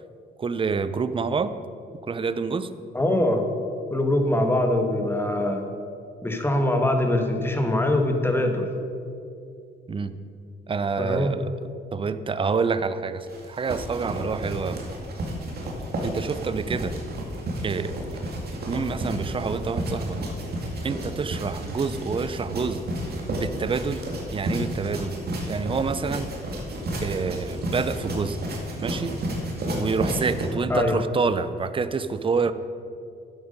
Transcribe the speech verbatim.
كل جروب مع بعض، كل واحد يقدم جزء. اه، كل جروب مع بعض وبيبقى بيشرحوا مع بعض برزنتيشن معين وبالتبادل. امم انا فاهم. طب انت هقول لك على حاجه حاجه اصحابي عملوها حلوه أوي. انت شفت قبل كده إيه، اتنين مثلا بيشرحوا وانت واحد صاحبك، انت تشرح جزء وهو يشرح جزء بالتبادل. يعني ايه بالتبادل؟ يعني هو مثلا إيه، بدأ في جزء ماشي، ويروح ساكت وانت تروح ايوه، طالع، وبعد كده تسكت وهو